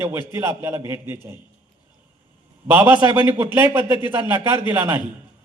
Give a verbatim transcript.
त्या वस्तीला आपल्याला भेट द्यायची आहे. बाबासाहेबांनी कुठल्याही पद्धतीचा नकार दिला नाही.